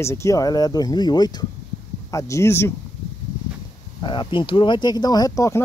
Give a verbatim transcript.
Essa aqui, ó, ela é dois mil e oito, a diesel. A pintura vai ter que dar um retoque na